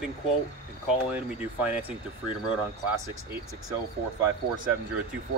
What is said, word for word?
quote and call in. We do financing through Freedom Road on Classics, eight six zero, four five four, seven zero two four.